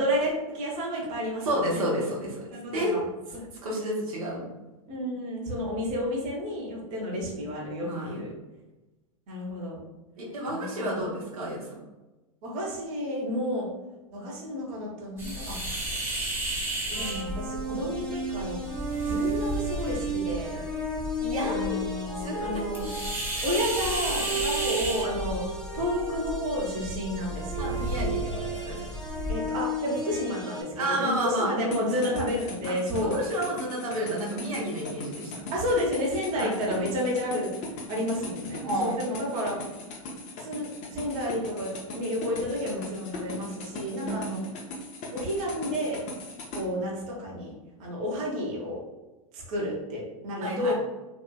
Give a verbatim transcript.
どら焼き屋さんもいっぱいあります。そうですそうですそうですそうです。で、少しずつ違う。うん、そのお店お店によってのレシピはあるよっていう。はい、なるほど。え、で和菓子はどうですか、あやさん。和菓子も和菓子の中だったら何だか。私子供の時からずんだがすごい好きで、いや、ずんだでも親があの東北の方出身なんですよ。宮城とかですか。えっとあでも福島なんですけど、あ福島でもずんだ食べるんで、そう福島もずんだ食べるとなんか宮城のイメージでした。あそうですよね。仙台行ったらめちゃめちゃあるありますもんね。そうでもだから仙台とかで旅行行った時はもちろん食べますし、なんかあのお彼岸でこう夏とかにあのおはぎを作るってなると、はいはい、